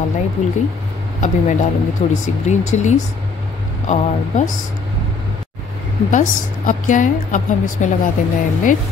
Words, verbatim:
डालना ही भूल गई। अभी मैं डालूंगी थोड़ी सी ग्रीन चिलीज और बस बस अब क्या है, अब हम इसमें लगा देना है मिर्च।